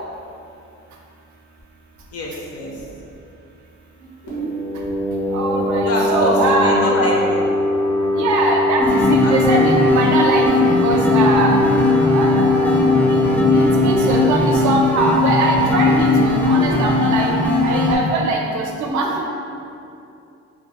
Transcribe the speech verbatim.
Yes, yes. All right. Yeah, so So, I uh, don't like it. yeah, that is it. They said that you might not like it because uh, uh, it makes your tummy somehow. But I tried it. To be honest, I'm not like I, I felt like it was too much.